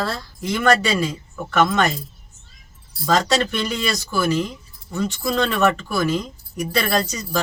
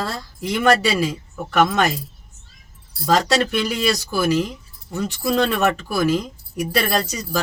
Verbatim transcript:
ఈ మధ్యనే ఒక అమ్మాయి భర్తని పెళ్లి చేసుకొని ఉంచుకున్నోని పట్టుకొని ఇద్దరు కలిసి